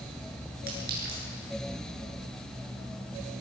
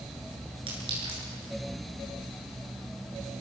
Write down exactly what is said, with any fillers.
(no speech)